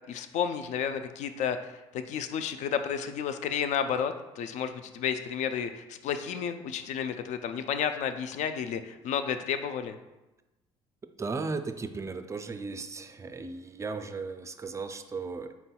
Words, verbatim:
И вспомнить, наверно, какие-то такие случаи, когда происходило скорее наоборот. То есть, может быть, у тебя есть примеры с плохими учителями, которые там непонятно объясняли или многое требовали? Да, такие примеры тоже есть. Э, я уже сказал, что